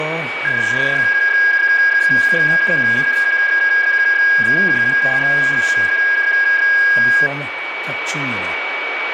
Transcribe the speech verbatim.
že jsme chtěli naplnit vůli Pána Ježíše, abychom tak činili.